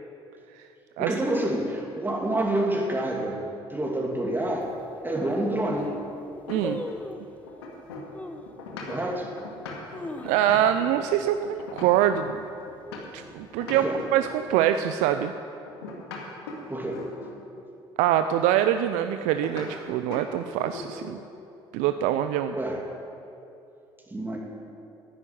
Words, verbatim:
Porque, tipo assim, uma, um avião de carga pilotado por I A é igual um drone. Hum. Correto? Ah, não sei se eu concordo. Porque é um pouco mais complexo, sabe? Por quê? Ah, toda a aerodinâmica ali, né? Tipo, não é tão fácil assim pilotar um avião. Ué, mas